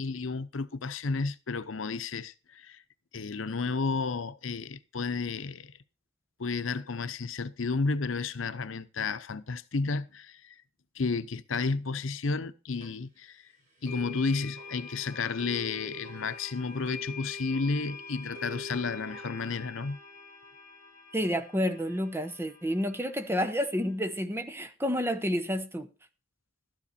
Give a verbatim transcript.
mil y un preocupaciones, pero como dices, eh, lo nuevo eh, puede, puede dar como esa incertidumbre, pero es una herramienta fantástica que, que está a disposición y, y como tú dices, hay que sacarle el máximo provecho posible y tratar de usarla de la mejor manera, ¿no? Sí, de acuerdo, Lucas. eh, Y no quiero que te vayas sin decirme cómo la utilizas tú.